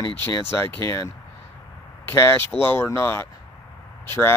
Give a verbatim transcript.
any chance I can. Cash flow or not, trash.